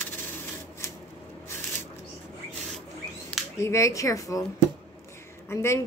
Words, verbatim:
Be very careful. And then